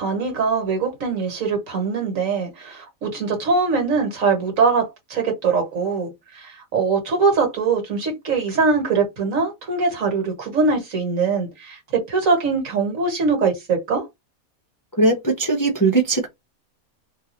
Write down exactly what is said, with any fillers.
아내가 왜곡된 예시를 봤는데, 어, 진짜 처음에는 잘 못 알아채겠더라고. 어, 초보자도 좀 쉽게 이상한 그래프나 통계 자료를 구분할 수 있는 대표적인 경고 신호가 있을까? 그래프 축이 불규칙